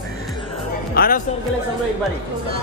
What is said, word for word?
Aarav sir के लिए सब लोग एक बारी